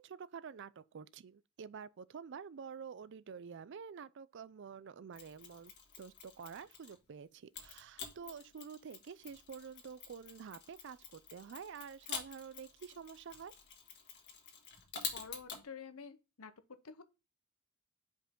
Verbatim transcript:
ছোটখাটো নাটক করছি। এবার প্রথমবার বড় অডিটোরিয়ামে নাটক আ মন মানে মঞ্চস্থ করার সুযোগ পেয়েছি। তো শুরু থেকে শেষ পর্যন্ত কোন ধাপে কাজ করতে হয় আর সাধারণে কি সমস্যা হয়? বড় অডিটোরিয়ামে নাটক করতে হ